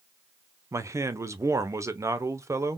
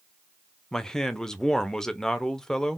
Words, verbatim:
My hand was warm, was it not, old fellow?